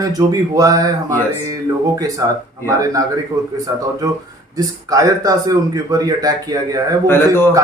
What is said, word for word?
जो भी हुआ है हमारे yes. लोगों के साथ, हमारे yeah. नागरिकों के साथ, और जो जिस कायरता से उनके ऊपर ये अटैक किया गया है वो